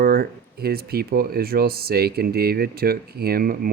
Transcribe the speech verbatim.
for his people Israel's sake, and David took him